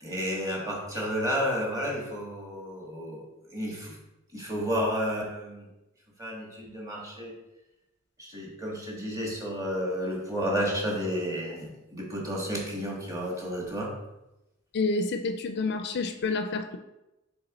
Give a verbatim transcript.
Et à partir de là, heu, voilà, il faut il f il faut voir, hem, il faut faire une étude de marché. Je te comme je te disais sur, heu, le pouvoir d'achat des des potentiels clients qu'il y aura autour de toi. Et cette étude de marché, je peux la faire